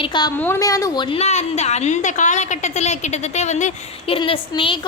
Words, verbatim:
இருக்கா மூணுமே வந்து ஒன்றா இருந்த அந்த காலகட்டத்தில் கிட்டத்தட்ட வந்து இருந்த ஸ்னேக்